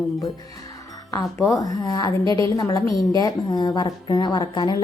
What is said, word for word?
മുമ്പ്. അപ്പോൾ അതിൻ്റെ ഇടയിൽ നമ്മളെ മീനിൻ്റെ വറക്ക വറക്കാനുള്ള